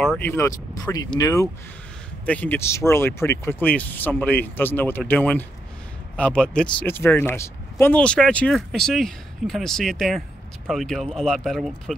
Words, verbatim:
Or even though it's pretty new, they can get swirly pretty quickly if somebody doesn't know what they're doing. Uh, but it's it's very nice. One little scratch here, I see. You can kind of see it there. It's probably get a, a lot better. We'll put